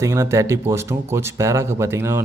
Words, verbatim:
பார்த்தீங்கன்னா thirty போஸ்ட்டும் coach பேராக்கு பார்த்தீங்கன்னா